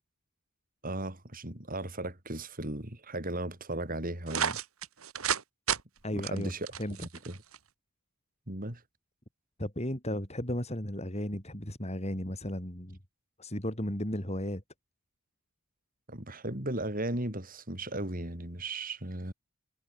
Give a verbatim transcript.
اه، عشان اعرف اركز في الحاجة اللي انا بتفرج عليها ايوه ايوه، ومحدش يقطعني فهمتك. كده. بس. طب ايه انت بتحب مثلا الاغاني؟ بتحب تسمع اغاني مثلا؟ بس دي برضو من ضمن الهوايات. بحب الاغاني بس مش قوي يعني، مش